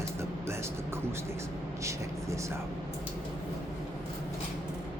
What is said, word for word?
has the best acoustics. Check this out.